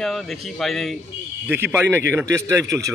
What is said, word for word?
দেখি পাই নাই দেখি পারি নাকি এখানে টেস্ট ড্রাইভ চলছিল।